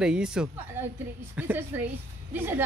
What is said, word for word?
Traiso. Traiso. Traiso.